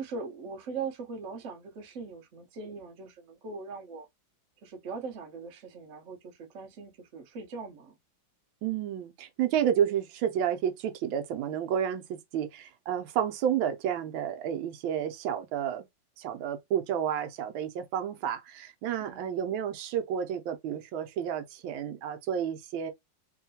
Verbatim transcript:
就是我睡觉的时候会老想这个事情，有什么建议吗？就是能够让我就是不要再想这个事情，然后就是专心就是睡觉吗？嗯，那这个就是涉及到一些具体的，怎么能够让自己呃放松的这样的呃一些小的小的步骤啊，小的一些方法。那呃有没有试过这个，比如说睡觉前啊、呃做一些